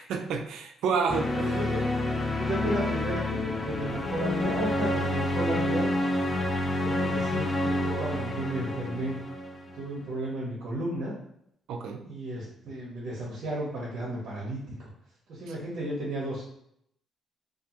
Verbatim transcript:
Wow. Tuve un problema en mi columna Ok. y este, me desahuciaron para quedarme paralítico. Entonces, imagínate, yo tenía dos